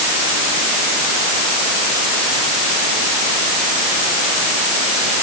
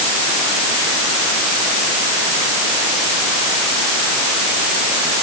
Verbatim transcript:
(no speech)